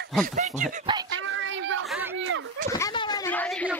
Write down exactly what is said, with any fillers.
What the fuck?